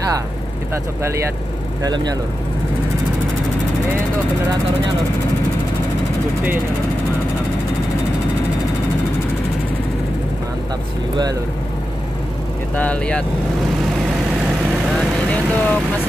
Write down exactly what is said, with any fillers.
Ah, kita coba lihat dalamnya lor. Ini untuk generatornya lor, gede ini lor, mantap, mantap jiwa lor. Kita lihat. Dan ini untuk mesin